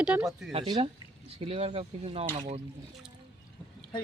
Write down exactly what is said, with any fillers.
এটা না silver cup কিছু নাও না বহুত